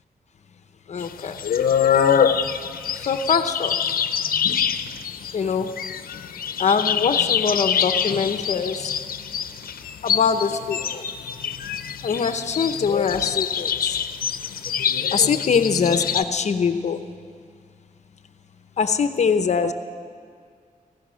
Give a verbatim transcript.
Okay. So pastor, you know, I've watched a lot of documentaries about these people, and it has changed the way I see things. I see things as achievable. I see things as